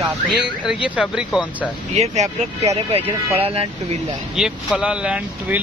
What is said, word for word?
ये ये फैब्रिक कौन सा है? ये फैब्रिक प्यारे भाईजान फला लैंड ट्विल है। ये फला लैंड ट्विल